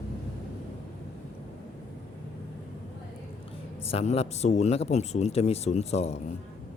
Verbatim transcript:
สำหรับศูนย์นะครับผมศูนย์จะมีศูนย์สอง